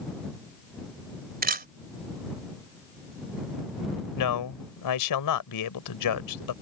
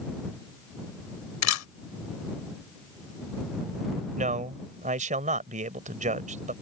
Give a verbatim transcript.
No, I shall not be able to judge the